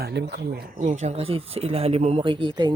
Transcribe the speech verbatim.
Ilalim kami. Minsan kasi sa ilalim mo makikita yung